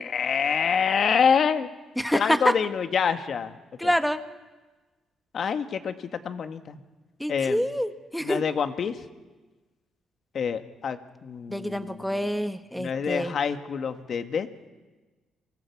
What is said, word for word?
Algo de Inuyasha. Okay. Claro. Ay, qué cochita tan bonita. ¿Y eh, sí? ¿No es de One Piece? Eh, a, de aquí tampoco es... Este... ¿No es de High School of the Dead?